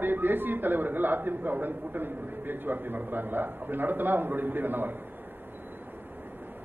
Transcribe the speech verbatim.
தேசிய தலைவர்கள் அதிமுகவுடன் கூட்டணி பேச்சுவார்த்தை நடத்துறாங்களா? அப்படி நடத்தினா உங்களுடைய முடிவு என்னவா இருக்கு?